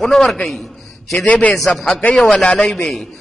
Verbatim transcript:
اونو ور کوي چې دې به ذبح کوي ولالای به